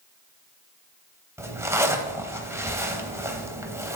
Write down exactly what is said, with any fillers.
(no speech)